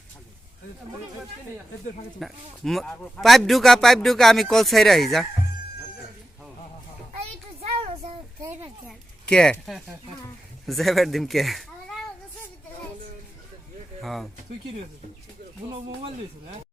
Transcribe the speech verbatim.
pipe ঢুকা pipe ঢুকা আমি কল ছাইরা আই যা কে যাইবার দিম কে হ্যাঁ তুই কি রে মোবাইল দিছ না